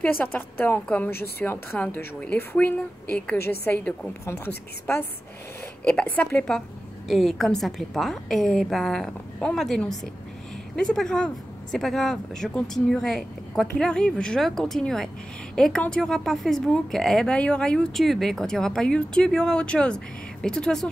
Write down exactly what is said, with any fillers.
Puis à certains temps, comme je suis en train de jouer les fouines et que j'essaye de comprendre ce qui se passe, et ben ça plaît pas. Et comme ça plaît pas, et ben on m'a dénoncé. Mais c'est pas grave, c'est pas grave, je continuerai. Quoi qu'il arrive, je continuerai. Et quand il n'y aura pas Facebook, eh ben il y aura YouTube. Et quand il n'y aura pas YouTube, il y aura autre chose. Mais de toute façon,